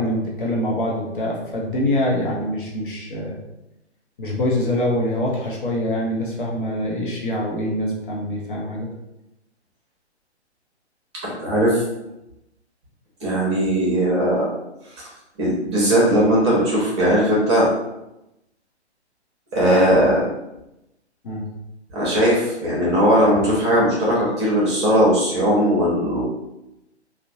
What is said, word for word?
بنتكلم مع بعض وبتاع، فالدنيا يعني مش مش مش بايظة زي الأول، هي واضحة شوية يعني الناس فاهمة إيه الشيعة وإيه الناس بتعمل إيه، فاهم حاجة؟ عارف يعني آه، بالذات لما انت بتشوف، يعني عارف انت. آه مم. انا شايف يعني ان هو لما بنشوف حاجة مشتركة كتير بين الصلاة والصيام وال...